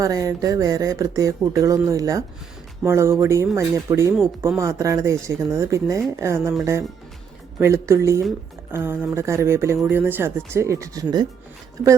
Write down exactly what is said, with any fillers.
പറയാനായിട്ട് വേറെ പ്രത്യേക കൂട്ടുകളൊന്നുമില്ല. മുളക് പൊടിയും മഞ്ഞൾപ്പൊടിയും ഉപ്പും മാത്രമാണ് തേച്ചിരിക്കുന്നത്. പിന്നെ നമ്മുടെ വെളുത്തുള്ളിയും നമ്മുടെ കറിവേപ്പിലയും കൂടി ഒന്ന് ചതച്ച് ഇട്ടിട്ടുണ്ട്. അപ്പോൾ